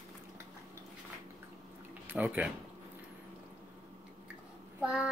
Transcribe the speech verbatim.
Okay. Wow.